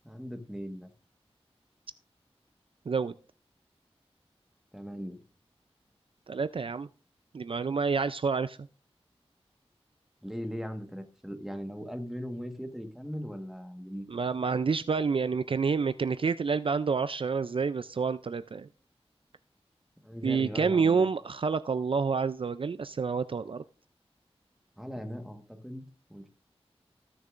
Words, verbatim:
عنده اتنين مثلا. زود. تمانية. تلاتة يا عم، دي معلومة أي عيل صغير عارفها. ليه ليه عنده تلاتة؟ يعني لو قلب منهم وقف يقدر يكمل ولا يموت؟ ما ما عنديش بقى الم- يعني ميكانيكية ميكانيكية القلب عنده معرفش شغالة ازاي، بس هو عنده تلاتة يعني. يعني في زي كام أربعة يوم ولا خلق الله عز وجل السماوات والأرض؟ على ما أعتقد.